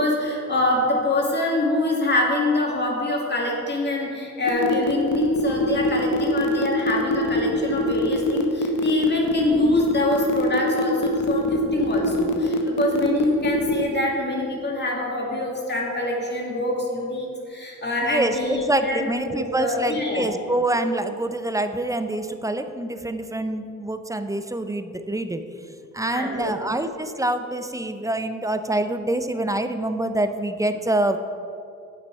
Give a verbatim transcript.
uh, the person who is having the hobby of collecting and uh, giving things, uh, they are collecting or they are having a collection of various things, they even can use those products also for gifting also, because many you can say that many people have a hobby of stamp collection, books, uniques, uh, and Yes, they exactly. can, Many people uh, like yes yeah. go and like go to the library and they used to collect different different books and they used to read the- read it. And uh, I Absolutely. just love to see uh, in our childhood days. Even I remember that we get uh,